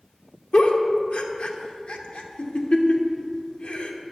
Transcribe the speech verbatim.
(no speech)